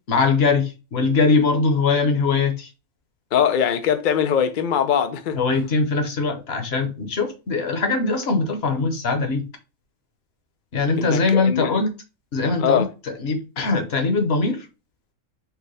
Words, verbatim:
مع الجري، والجري برضه هواية من هواياتي. اه يعني كده بتعمل هوايتين مع بعض. هوايتين في نفس الوقت، عشان شفت الحاجات دي اصلا بترفع هرمون السعادة ليك. يعني انت زي انك ما انت انك قلت، زي ما انت اه قلت تأنيب تأنيب الضمير